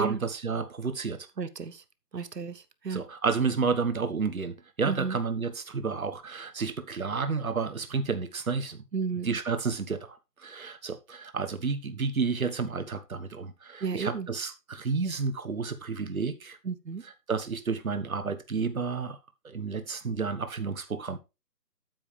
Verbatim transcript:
haben das ja provoziert. Richtig, richtig, ja. So, also müssen wir damit auch umgehen. Ja, da kann Mhm. man jetzt drüber auch sich beklagen, aber es bringt ja nix, ne? Ich Mhm. die Schmerzen sind ja da. So, also wie g wie gehe ich jetzt im Alltag damit um? Ja, Ich habe eben. das riesengroße Privileg, Mhm. dass ich durch meinen Arbeitgeber im letzten Jahr 'n Abfindungsprogramm